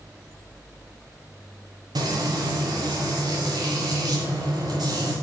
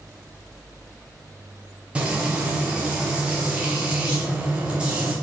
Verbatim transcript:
(no speech)